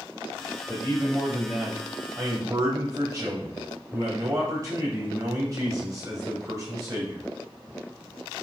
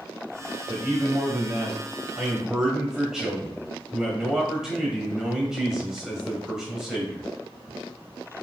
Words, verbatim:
But even more than that, I am burdened for children who have no opportunity of knowing Jesus as their personal Savior.